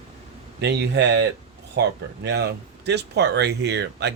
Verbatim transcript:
Then you had Harper. Now, this part right here, I